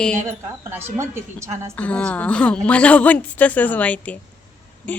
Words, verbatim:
नाही बरं का, पण अशी म्हणते ती छान असते. हा मला पण तसंच माहिती आहे.